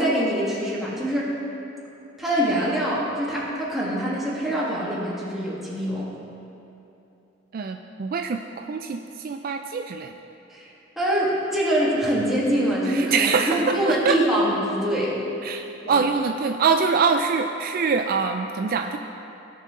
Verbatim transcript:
再给你一个提示吧，就是它的原料，就是它它可能它那些配料表里面就是有精油。呃，不会是空气净化器之类的？呃，这个很接近了，就是用的地方不对。哦，用的对，哦，就是哦，是是啊、呃怎么讲？就